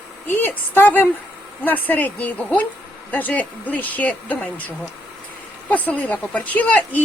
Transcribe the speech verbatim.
І ставимо на середній вогонь, навіть ближче до меншого. Посолила, поперчила і